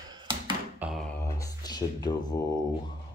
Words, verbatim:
a středovou